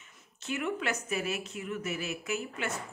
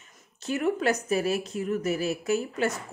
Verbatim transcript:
किरु plus तेरे किरु तेरे कई प्लस